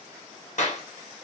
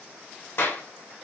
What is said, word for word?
(no speech)